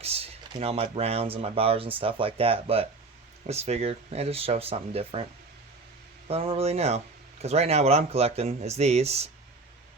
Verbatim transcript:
you know, my rounds and my bars and stuff like that, but I just figured I just show something different. But I don't really know, because right now what I'm collecting is these,